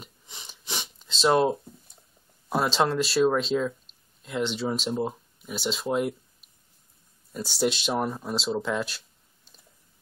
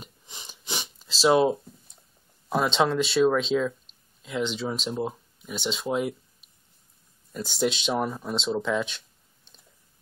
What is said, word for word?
So on the tongue of the shoe right here, it has a Jordan symbol, and it says Flight, and it's stitched on on this little patch.